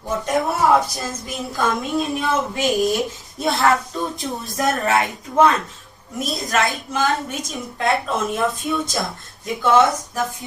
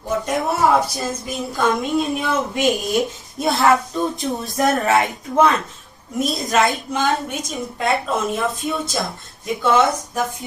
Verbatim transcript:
Whatever options been coming in your way, you have to choose the right one. Me, right one which impact on your future, because the future